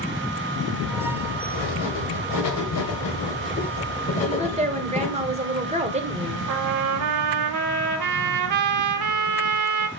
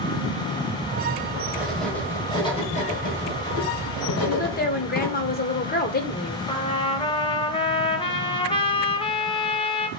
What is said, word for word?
You lived there when Grandma was a little girl, didn't you?